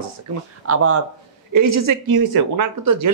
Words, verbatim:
আছে। আবার এই যে যে কি হয়েছে ওনার কিন্তু